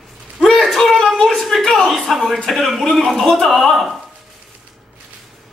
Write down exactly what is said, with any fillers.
왜 저라만 모르십니까? 이 상황을 제대로 모르는 건 너다.